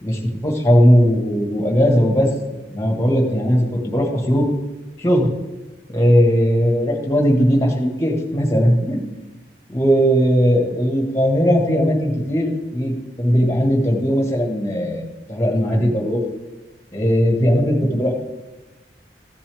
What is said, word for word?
مش مش فسحه و- واجازه وبس. انا بقول لك يعني انا كنت بروح اسيوط شغل. آه، رحت الوادي الجديد عشان الكيف مثلا. والقاهره في اماكن كتير، في كان بيبقى عندي انترفيو مثلا، آه، طهران المعادي بروح. آه، في اماكن كنت بروح.